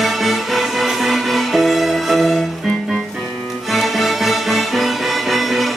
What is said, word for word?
(no speech)